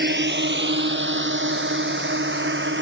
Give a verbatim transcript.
(no speech)